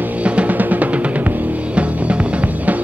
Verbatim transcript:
(no speech)